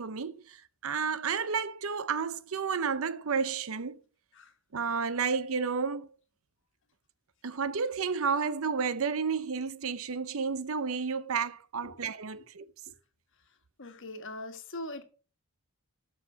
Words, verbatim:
for me. Uh, I would like to ask you another question. Uh, like, you know, what do you think? How has the weather in a hill station changed the way you pack or plan your trips? Okay, uh, so it